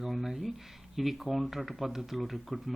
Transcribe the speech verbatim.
ఉన్నాయి. ఇది కాంట్రాక్ట్ పద్ధతిలో రిక్రూట్మెంట్